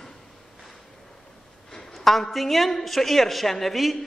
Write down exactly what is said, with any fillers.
Antingen så erkänner vi